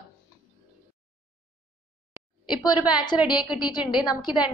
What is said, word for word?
ഇപ്പോൾ ഒരു ബാച്ച് റെഡിയായി കിട്ടിയിട്ടുണ്ട്. നമുക്കിത്